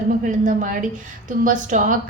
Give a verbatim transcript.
ಕರ್ಮಗಳಿಂದ ಮಾಡಿ ತುಂಬ ಸ್ಟಾಕ್